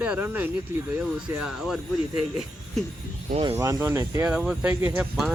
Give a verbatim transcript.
તેર રન નીકળી ગયો એવું છે. આ ઓવર પૂરી થઈ ગઈ. કોઈ વાંધો નહીં, તેર ઓવર થઈ ગઈ છે.